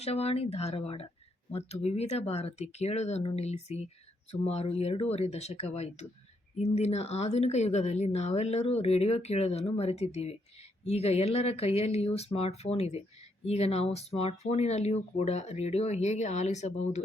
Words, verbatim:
ಆಕಾಶವಾಣಿ ಧಾರವಾಡ ಮತ್ತು ವಿವಿಧ ಭಾರತಿ ಕೇಳುವುದನ್ನು ನಿಲ್ಲಿಸಿ ಸುಮಾರು ಎರಡೂವರೆ ದಶಕವಾಯಿತು. ಇಂದಿನ ಆಧುನಿಕ ಯುಗದಲ್ಲಿ ನಾವೆಲ್ಲರೂ ರೇಡಿಯೋ ಕೇಳೋದನ್ನು ಮರೆತಿದ್ದೇವೆ. ಈಗ ಎಲ್ಲರ ಕೈಯಲ್ಲಿಯೂ ಸ್ಮಾರ್ಟ್ಫೋನ್ ಇದೆ. ಈಗ ನಾವು ಸ್ಮಾರ್ಟ್ಫೋನಿನಲ್ಲಿಯೂ ಕೂಡ ರೇಡಿಯೋ ಹೇಗೆ ಆಲಿಸಬಹುದು